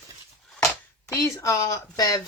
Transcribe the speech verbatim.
These are Bev's